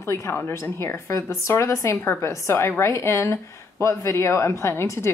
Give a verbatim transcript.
monthly calendars in here for the sort of the same purpose. So I write in what video I'm planning to do.